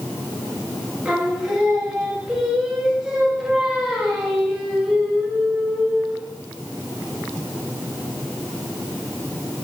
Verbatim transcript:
(no speech)